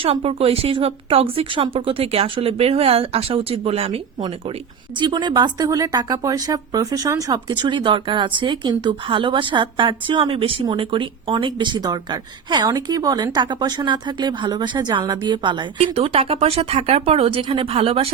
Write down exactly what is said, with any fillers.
সম্পর্ক সেই সব টক্সিক সম্পর্ক থেকে আসলে বের হয়ে আসা উচিত বলে আমি মনে করি। জীবনে বাঁচতে হলে টাকা পয়সা প্রফেশন সবকিছুরই দরকার আছে, কিন্তু ভালোবাসা তার চেয়েও আমি বেশি মনে করি অনেক বেশি দরকার। হ্যাঁ, অনেকেই বলেন টাকা পয়সা না থাকলে ভালোবাসা জানলা দিয়ে পালায়, কিন্তু টাকা পয়সা থাকার পরও যেখানে ভালোবাসা